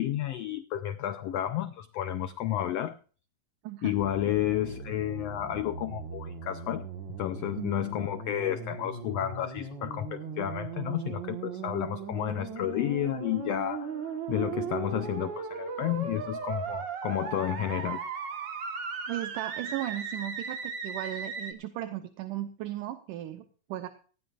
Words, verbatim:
línea y pues mientras jugamos nos ponemos como a hablar. Ajá. Igual es eh, algo como muy casual, entonces no es como que estemos jugando así súper competitivamente, ¿no? Sino que pues hablamos como de nuestro día y ya de lo que estamos haciendo pues en el juego y eso es como, como todo en general. Oye, está, eso buenísimo. Fíjate que igual eh, yo, por ejemplo, tengo un primo que juega